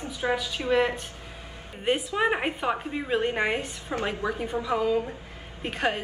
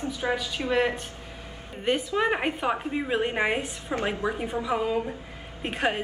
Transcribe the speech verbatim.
some stretch to it. This one I thought could be really nice from like working from home because